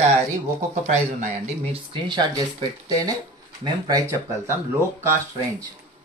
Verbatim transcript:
శారీ ఒక్కొక్క ప్రైస్ ఉన్నాయండి. మీరు స్క్రీన్ షాట్ చేసి పెడితేనే మేము ప్రైస్ చెప్పగలుగుతాం. లో కాస్ట్ రేంజ్